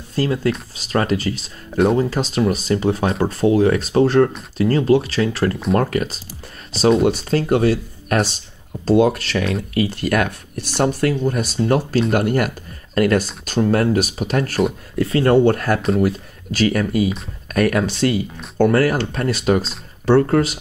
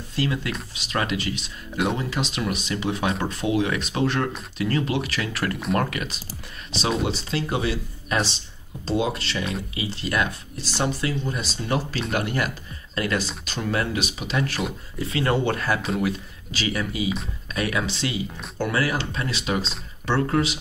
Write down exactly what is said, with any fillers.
thematic strategies, allowing customers simplify portfolio exposure to new blockchain trading markets. So let's think of it as a blockchain E T F. It's something that has not been done yet, and it has tremendous potential. If you know what happened with G M E, A M C, or many other penny stocks, brokers